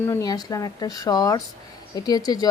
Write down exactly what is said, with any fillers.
নিয়ে আসলাম একটা শর্টস। এটি হচ্ছে